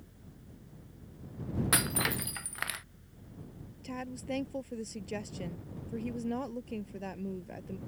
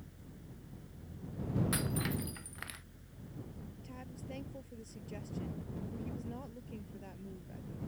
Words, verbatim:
Tad was thankful for the suggestion, for he was not looking for that move at the